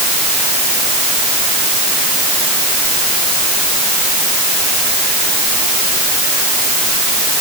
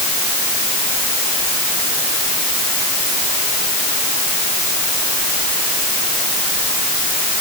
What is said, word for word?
(no speech)